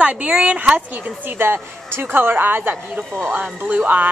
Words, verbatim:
Siberian Husky. You can see the two colored eyes, that beautiful um, blue eye.